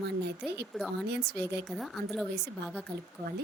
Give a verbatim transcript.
అయితే ఇప్పుడు ఆనియన్స్ వేగాయి కదా, అందులో వేసి బాగా కలుపుకోవాలి.